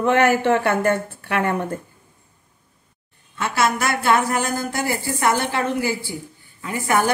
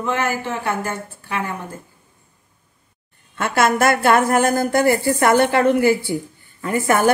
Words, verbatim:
बघा येतो कांद्या काण्यामध्ये. हा कांदा गार झाल्यानंतर याची सालं काढून घ्यायची आणि सालं